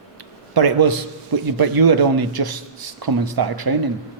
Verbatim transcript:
But it was, but you, but you had only just come and started training.